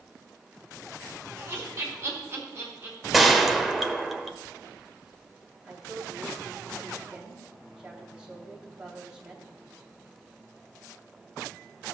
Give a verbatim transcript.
shouted the soldier who followed Smith.